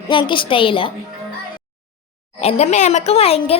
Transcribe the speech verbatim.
ഞങ്ങൾക്ക് ഇഷ്ടമായില്ല. എൻ്റെ മേമക്ക് ഭയങ്കര